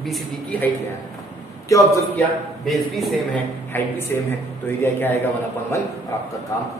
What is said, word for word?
BCD की height लिया है। क्या ऑब्जर्व किया, बेस भी सेम है, हाइट भी सेम है, तो एरिया क्या आएगा वन अपॉन वन और आपका काम